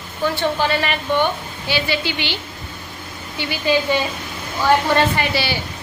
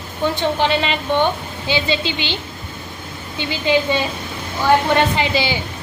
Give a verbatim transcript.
কোন সং করে নাকবো এই যে টিভি টিভিতে যে ও এক মোড়া সাইডে